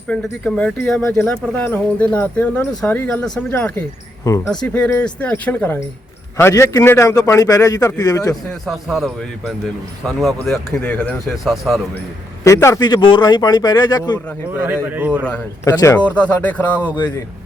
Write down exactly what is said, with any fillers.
ਪਿੰਡ ਦੀ ਕਮੇਟੀ ਆ, ਮੈਂ ਜ਼ਿਲ੍ਹਾ ਪ੍ਰਧਾਨ ਹੋਣ ਦੇ ਨਾਤੇ ਉਹਨਾਂ ਨੂੰ ਸਾਰੀ ਗੱਲ ਸਮਝਾ ਕੇ ਅਸੀਂ ਫਿਰ ਇਸ ਤੇ ਐਕਸ਼ਨ ਕਰਾਂਗੇ। ਹਾਂਜੀ, ਇਹ ਕਿੰਨੇ ਟਾਈਮ ਤੋਂ ਪਾਣੀ ਪੈ ਰਿਹਾ ਜੀ ਧਰਤੀ ਦੇ ਵਿੱਚ? ਛੇ ਸੱਤ ਸਾਲ ਹੋ ਗਏ ਜੀ ਪੈਂਦੇ ਨੂੰ, ਸਾਨੂੰ ਆਪਦੇ ਅੱਖੀਂ ਦੇਖਦੇ ਨੂੰ ਛੇ ਸੱਤ ਸਾਲ ਹੋ ਗਏ ਜੀ। ਤੇ ਧਰਤੀ 'ਚ ਬੋਰ ਰਾਹੀਂ ਪਾਣੀ ਪੈ ਰਿਹਾ ਜਾਂ ਕੋਈ? ਬੋਰ ਰਾਹੀਂ ਪੈ ਰਿਹਾ ਜੀ, ਬੋਰ ਰਾਹੀਂ। ਤਿੰਨ ਬੋਰ ਤਾਂ ਸਾਡੇ ਖਰਾਬ ਹੋ ਗਏ ਜੀ।